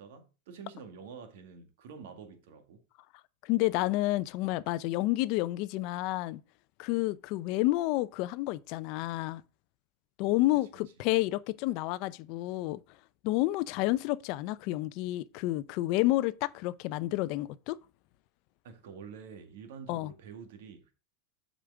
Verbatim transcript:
다가 또 재밌게 나오면 영화가 되는 그런 마법이 있더라고. 근데 나는 정말, 맞아. 연기도 연기지만, 그, 그 외모 그 한 거 있잖아. 너무 그치, 그 그치. 배 이렇게 좀 나와가지고, 너무 자연스럽지 않아? 그 연기, 그, 그 외모를 딱 그렇게 만들어낸 것도? 아, 그니까 원래 일반적으로 어, 배우들이